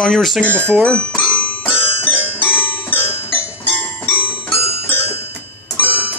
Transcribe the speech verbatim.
Song you were singing before?